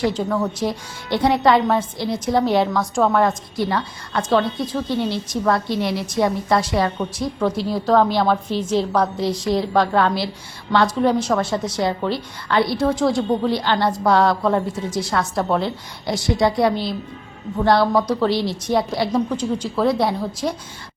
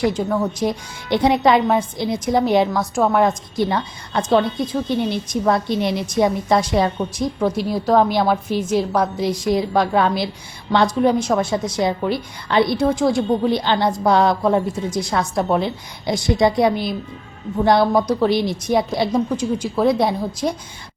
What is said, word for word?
সেই জন্য হচ্ছে এখানে একটা আয়ার মাস্ক এনেছিলাম। এই আয়ার মাস্কটাও আমার আজকে কিনা, আজকে অনেক কিছু কিনে নিচ্ছি বা কিনে এনেছি, আমি তা শেয়ার করছি। প্রতিনিয়ত আমি আমার ফ্রিজের বা দেশের বা গ্রামের মাছগুলো আমি সবার সাথে শেয়ার করি। আর এটা হচ্ছে ওই যে বগুলি আনাজ বা কলার ভিতরে যে শাঁসটা বলেন, সেটাকে আমি ভুনার মতো করিয়ে নিচ্ছি একদম কুচি কুচি করে। দেন হচ্ছে